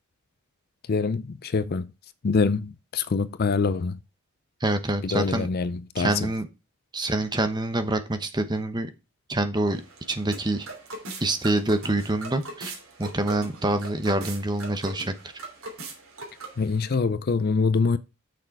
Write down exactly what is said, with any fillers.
Giderim bir şey yaparım. Derim psikolog ayarla bana. Evet, evet, Bir de öyle zaten deneyelim dersin. kendin senin kendini de bırakmak istediğini duy, kendi o içindeki isteği de duyduğunda muhtemelen daha da yardımcı olmaya çalışacaktır. Ya İnşallah bakalım umudum o.